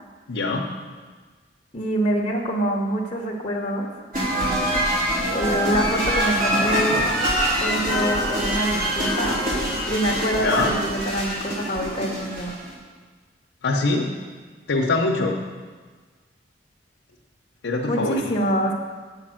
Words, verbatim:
¿Ya? y me vinieron como muchos recuerdos. Eh, la foto que me encontré soy yo con una bicicleta y me acuerdo de esa ¿Ya? bicicleta era mi cosa favorita de niña. ¿Ah, sí? ¿Te gusta mucho? ¿Era tu favorito? Muchísimo.